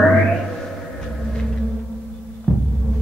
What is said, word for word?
(no speech)